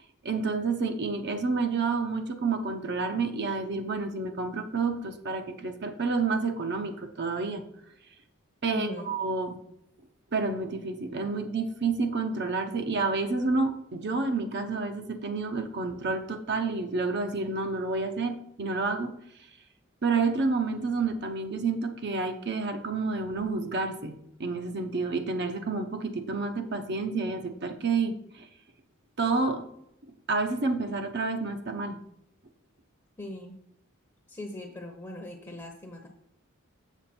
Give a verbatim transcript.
Entonces, sí, y eso me ha ayudado mucho como a controlarme y a decir, bueno, si me compro productos para que crezca el pelo es más económico todavía, Ujú. pero, pero es muy difícil, es muy difícil controlarse y a veces uno, yo en mi caso a veces he tenido el control total y logro decir, no, no lo voy a hacer y no lo hago, pero hay otros momentos donde también yo siento que hay que dejar como de uno juzgarse en ese sentido y tenerse como un poquitito más de paciencia y aceptar que todo, a veces empezar otra vez no está mal. Sí, sí, sí, pero bueno, y qué lástima.